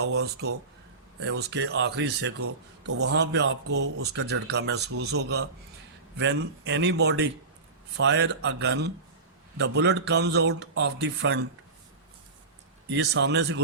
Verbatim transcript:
हुआ उसको, उसके आखिरी हिस्से को, तो वहाँ पे आपको उसका झटका महसूस होगा। When any body fire a gun the bullet comes out of the front, ये सामने से